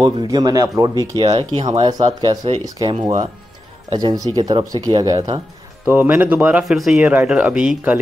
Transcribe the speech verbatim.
वो वीडियो मैंने अपलोड भी किया है कि हमारे साथ कैसे स्कैम हुआ, एजेंसी की तरफ से किया गया था। तो मैंने दोबारा फिर से ये राइडर अभी कल